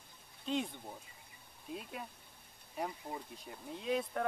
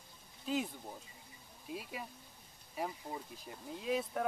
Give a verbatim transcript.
तीस बोर, ठीक है, एम फोर की शेप में। ये इस तरह